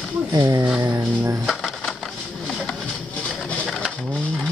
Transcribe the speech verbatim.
and